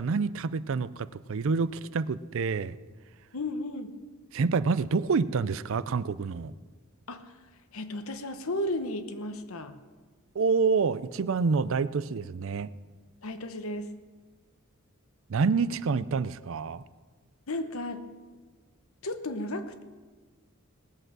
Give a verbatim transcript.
何食べたのかとかいろいろ聞きたくって、うんうん。先輩まずどこ行ったんですか、韓国の。あ、えっと、私はソウルに行きました。おお、一番の大都市ですね。大都市です。何日間行ったんですか？なんか、ちょっと長く